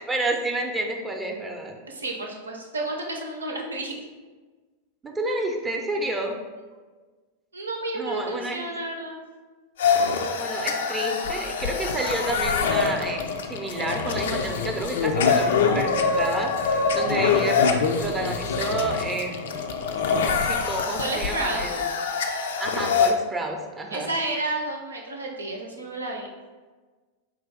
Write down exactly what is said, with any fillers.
Pero sí me entiendes cuál es, ¿verdad? ¿No te la viste? ¿En serio? No, bueno, es, bueno, es triste. Creo que salió también una eh, similar con la misma temática, creo que casi con la misma persona, donde ella protagonizó eh, un chico, ¿cómo se llama? El, ajá, Paul Sprouse, ajá. Esa era dos metros de ti, esa sí no me la vi.